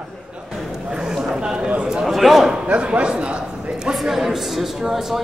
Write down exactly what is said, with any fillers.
Go. That's a question. Wasn't that your sister I saw?